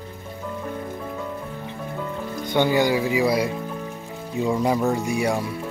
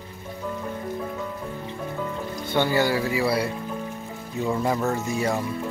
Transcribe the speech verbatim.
So in the other video, I, you'll remember the um,